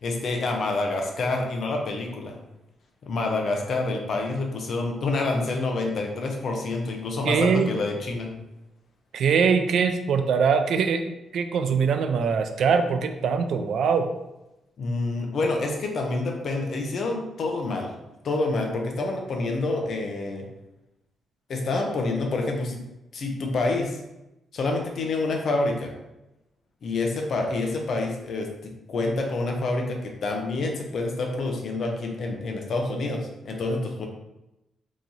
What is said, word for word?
este, a Madagascar y no la película. Madagascar, el país, le pusieron un arancel noventa y tres por ciento, incluso más alto que ¿Qué? la de China. ¿Qué? ¿Qué exportará? ¿Qué, qué consumirán de Madagascar? ¿Por qué tanto? ¡Wow! Mm, bueno, es que también depende, hicieron todo mal, todo mal, porque estaban poniendo, eh, estaban poniendo, por ejemplo, si, si tu país solamente tiene una fábrica y ese, pa- y ese país este, cuenta con una fábrica que también se puede estar produciendo aquí en, en Estados Unidos, entonces,